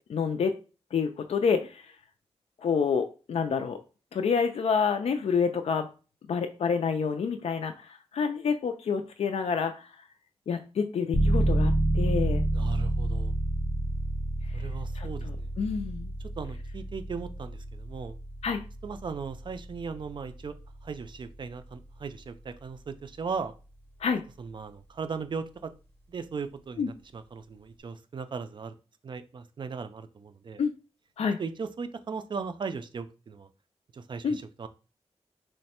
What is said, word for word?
飲んでっていうことで、こう、なんだろう、とりあえずはね、震えとかバレバレないようにみたいな感じでこう気をつけながらやってっていう出来事があって、なるほど。それはちょっとそうですね。うん、ちょっとあの聞いていて思ったんですけども、はい、ちょっとまずあの最初にあのまあ一応排除しておきたいな、か排除しておきたい可能性としては、はい、ちょっとそのまああの体の病気とかでそういうことうん、になってしまう可能性も一応少なからずある、少ない、まあ少ないながらもあると思うので、うん、はい、ちょっと一応そういった可能性はあの排除しておくっていうのは、一応最初うん。にしておくと